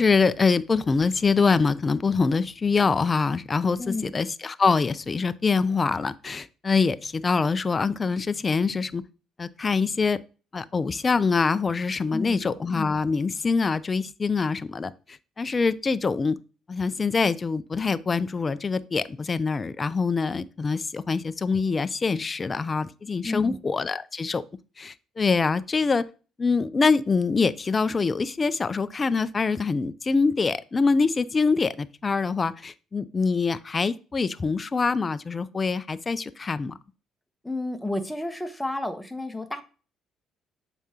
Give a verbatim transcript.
是，呃，不同的阶段嘛，可能不同的需要哈，然后自己嗯。的喜好也随着变化了。呃，也提到了说，啊，可能之前是什么，呃，看一些，呃，偶像啊，或者是什么那嗯。种哈，明星啊，追星啊什么的。但是这种好像现在就不太关注了，这个点不在那儿。然后呢，可能喜欢一些综艺啊，现实的哈，贴近生嗯。活的这种。对呀，这个嗯，那你也提到说有一些小时候看的反而很经典，那么那些经典的片儿的话，你你还会重刷吗？就是会还再去看吗？嗯，我其实是刷了，我是那时候大